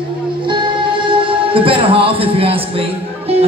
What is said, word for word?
The better half, if you ask me.